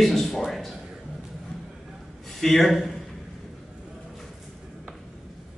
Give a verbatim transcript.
reasons for it. Fear,